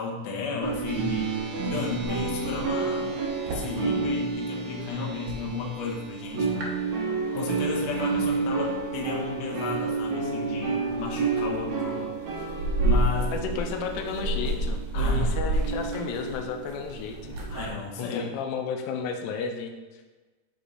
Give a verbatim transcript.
altera, se também segura esse livro e que aplica realmente alguma coisa pra gente. Com certeza seria aquela pessoa que tava pegando pesada, sabe, assim, de machucar o outro. Mas, mas depois você vai pegando jeito. Ah. E se a gente é assim mesmo, mas vai pegando jeito. Ah, é, com o tempo a mão vai ficando mais leve.